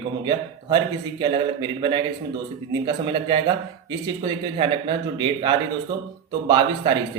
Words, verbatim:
हो गया, तो हर किसी के अलग अलग मेरिट बनाएगा जिसमें दो से तीन दिन का समय लग जाएगा। इस चीज को देखते हुए ध्यान रखना, जो डेट आ रही दोस्तों तो बाईस तारीख से